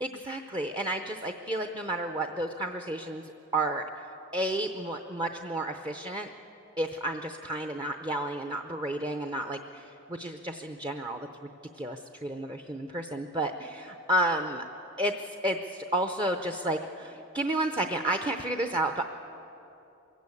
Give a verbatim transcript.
Exactly, and I just I feel like no matter what, those conversations are A, mu much more efficient if I'm just kind and not yelling and not berating and not, like which is just in general, that's ridiculous to treat another human person, but, um, it's it's also just like, "Give me one second, I can't figure this out, but"